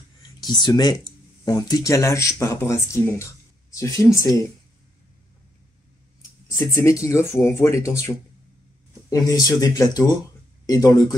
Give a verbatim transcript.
qui se met en décalage par rapport à ce qu'il montre. Ce film, c'est... c'est de ces making-of où on voit les tensions. On est sur des plateaux, et dans le côté